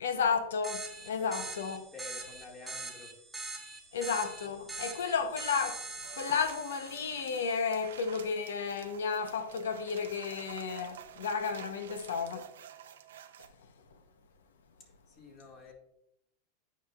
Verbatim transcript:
Esatto, esatto, Bene, con Aleandro. esatto. E quello, quella- quell'album lì è quello che mi ha fatto capire che Gaga veramente stava. Sì, no, è